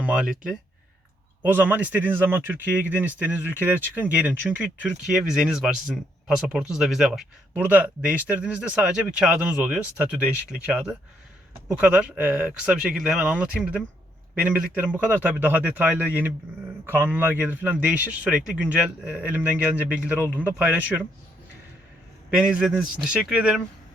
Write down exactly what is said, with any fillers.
maliyetli. O zaman istediğiniz zaman Türkiye'ye gidin, istediğiniz ülkelere çıkın, gelin. Çünkü Türkiye vizeniz var, sizin pasaportunuzda vize var. Burada değiştirdiğinizde sadece bir kağıdınız oluyor, statü değişikliği kağıdı. Bu kadar ee, kısa bir şekilde hemen anlatayım dedim. Benim bildiklerim bu kadar. Tabii daha detaylı yeni kanunlar gelir falan, değişir. Sürekli güncel elimden gelince bilgiler olduğunda paylaşıyorum. Beni izlediğiniz için teşekkür ederim.